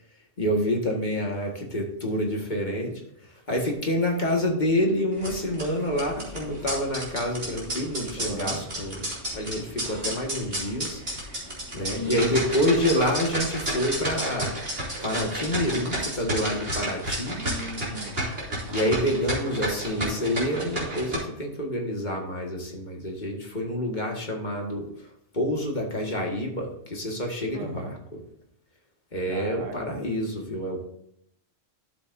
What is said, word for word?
E eu vi também a arquitetura diferente. Aí fiquei na casa dele uma semana lá, como estava na casa tranquilo, não tinha gasto, a gente ficou até mais uns dias. Né? E aí depois de lá a gente foi para Paraty, que está do lado de Paraty. E aí pegamos assim, isso aí é uma coisa que tem que organizar mais assim, mas a gente foi num lugar chamado Pouso da Cajaíba, que você só chega de barco. É o paraíso, viu? É o